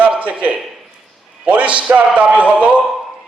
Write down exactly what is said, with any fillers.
থেকে পরিষ্কার দাবি হলো